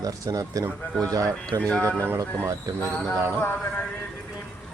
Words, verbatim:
ദർശനത്തിനും പൂജാ ക്രമീകരണങ്ങളൊക്കെ മാറ്റം വരുന്നതാണ്.